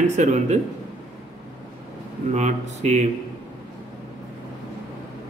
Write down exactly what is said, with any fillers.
Answer வந்து not same.